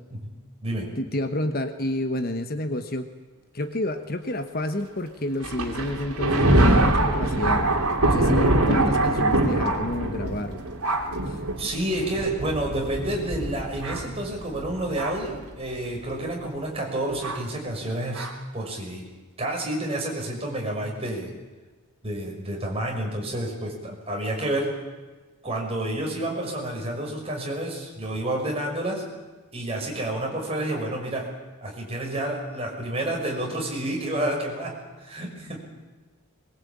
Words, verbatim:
Dime. Te, te iba a preguntar, y bueno, en ese negocio, creo que iba, creo que era fácil porque los C Ds en ese entonces no tenían mucha capacidad. No sé si cuántas canciones te dejan como grabar. Sí, es que, bueno, depende de la... En ese entonces, como era uno de audio, eh, creo que eran como unas catorce o quince canciones por C D. Cada C D tenía setecientos megabytes de, de, de tamaño, entonces, pues, había que ver. Cuando ellos iban personalizando sus canciones, yo iba ordenándolas y ya si quedaba una por fuera, dije, bueno, mira, aquí tienes ya las primeras del otro C D que va a quemar.